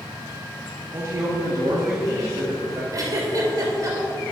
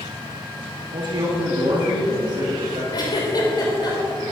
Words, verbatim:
Won't you open the door for me?